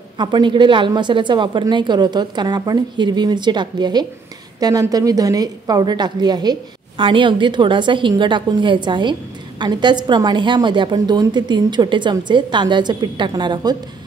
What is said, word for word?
आपण इकडे लाल मसाल्याचा वापर नाही करत आहोत कारण आपण हिरवी मिरची टाकली आहे। त्यानंतर मी धने पावडर टाकली आहे आणि अगदी थोडासा हिंग टाकून घ्यायचा आहे आणि त्याचप्रमाणे ह्यामध्ये आपण दोन ते तीन छोटे चमचे तांदळाचं पीठ टाकणार आहोत।